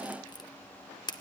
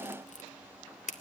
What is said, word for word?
(no speech)